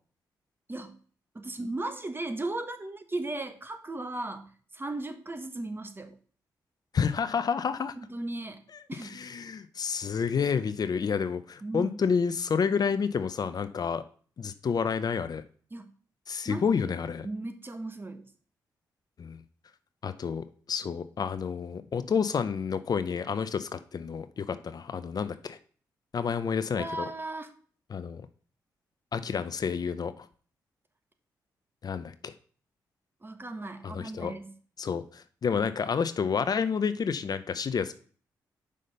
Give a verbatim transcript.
いや、私マジで冗談抜きで、核はさんじゅっかいずつ見ましたよ。本当に。すげえ見てる。いやでも、うん。本当にそれぐらい見てもさ、なんか、ずっと笑えないあれ。いや、すごいよね、あれ。めっちゃ面白いです。うん。あと、そう、あの、お父さんの声にあの人使ってんのよかったな。あの、なんだっけ。名前思い出せないけど、ああの、アキラの声優の、なんだっけ。ー、わかんない。あわかんないでの人。す。そう。でもなんかあの人笑いもできるし、なんかシリアス